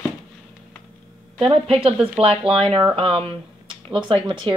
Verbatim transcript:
Then I picked up this black liner. Um, looks like material.